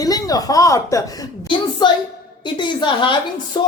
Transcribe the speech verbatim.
feeling hot. Inside, it is having so